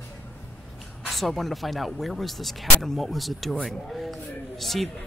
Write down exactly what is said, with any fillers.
So I wanted to find out, where was this cat and what was it doing? See,